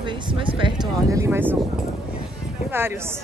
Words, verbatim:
Vê isso mais perto, olha ali mais um. Tem vários.